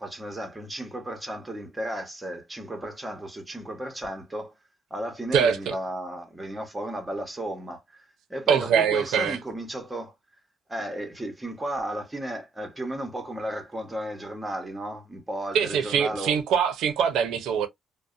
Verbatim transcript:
faccio un esempio, un cinque per cento di interesse, cinque per cento su cinque per cento, alla fine certo. veniva, veniva fuori una bella somma. E poi Ok, dopo questo ho ok. incominciato, eh, e fi- fin qua alla fine è più o meno un po' come la raccontano nei giornali, no? Un po' il Sì, sì, fin, telegiornale. fin o- qua, fin qua dammi tu.